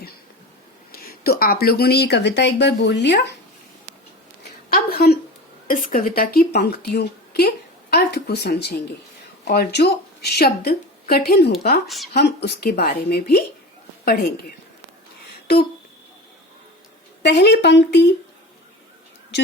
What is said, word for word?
तो आप लोगों ने ये कविता एक बार बोल लिया। अब हम इस कविता की पंक्तियों के अर्थ को समझेंगे और जो शब्द कठिन होगा हम उसके बारे में भी पढ़ेंगे। तो पहली पंक्ति